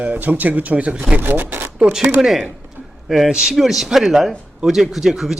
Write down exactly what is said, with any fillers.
정책의총에서 그렇게 했고 또 최근에 십이월 십팔일 날 어제 그제 그제